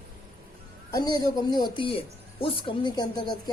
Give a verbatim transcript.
अन्य जो कंपनी होती है उस कंपनी के अंतर्गत क्या